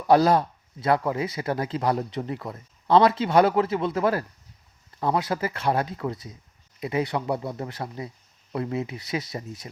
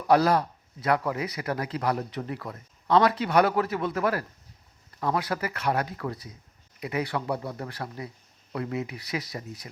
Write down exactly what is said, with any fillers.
আল্লাহ যা করে সেটা নাকি ভালোর জন্যই করে। আমার কি ভালো করেছে বলতে পারেন? আমার সাথে খারাপই করেছে, এটাই সংবাদ মাধ্যমের সামনে ওই মেয়েটি শেষ জানিয়েছিল।